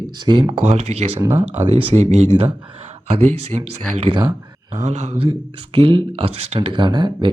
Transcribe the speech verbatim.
Same qualification தான், அதே same age தான், அதே சேம் சேல்ரி தான். நாலாவது ஸ்கில் அசிஸ்டண்ட்டுக்கான